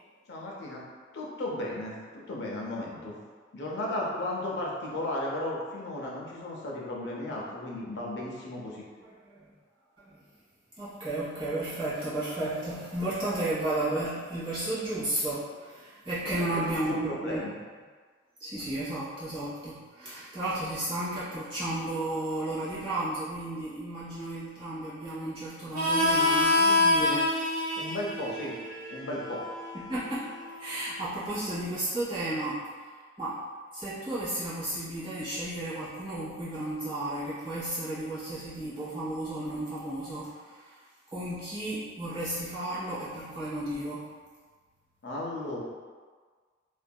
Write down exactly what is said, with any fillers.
Ciao Martina, tutto bene, tutto bene al momento. Giornata alquanto particolare, però finora non ci sono stati problemi e altro, quindi va benissimo così. Ok, ok, perfetto, perfetto. L'importante è che vada per il verso giusto e che non Nessun abbiamo... problema. Sì, sì, esatto, esatto. Tra l'altro si sta anche approcciando l'ora di pranzo, quindi immagino che entrambi abbiamo un certo lavoro da Un bel po', sì, un bel po'. A proposito di questo tema, ma se tu avessi la possibilità di scegliere qualcuno con cui pranzare, che può essere di qualsiasi tipo, famoso o non famoso, con chi vorresti farlo e per quale motivo? Allora,